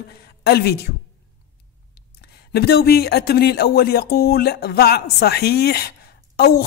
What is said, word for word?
الفيديو. نبدأ بالتمرين الأول، يقول ضع صحيح أو